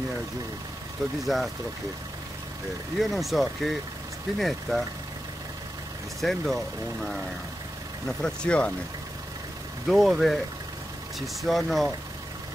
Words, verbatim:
Questo disastro che eh, io non so che Spinetta, essendo una, una frazione dove ci sono